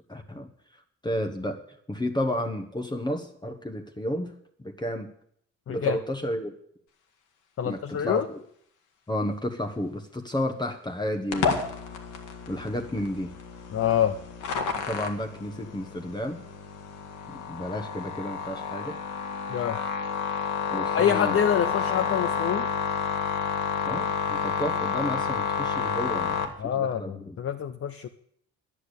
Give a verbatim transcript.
ممتاز بقى. وفي طبعا قوس النصر ارك دي تريومف بكام؟ ب بكام؟ تلتاشر يورو. انك تلتاشر تطلع يورو. فوق. اه انك تطلع فوق بس تتصور تحت عادي و- والحاجات من دي. اه طبعا بقى كنيسة امستردام بلاش كده كده ما فيهاش حاجة. اه اي حد وفي يقدر يخش حتى المسلمين. اه انت بتقف قدام اصلا بتخش جوه ما فيش اه دخلة. انت لازم تخش